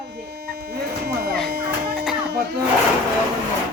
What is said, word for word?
Yes,